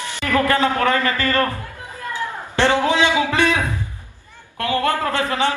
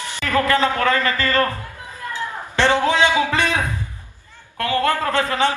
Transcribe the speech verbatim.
Dijo que anda por ahí metido, pero voy a cumplir como buen profesional.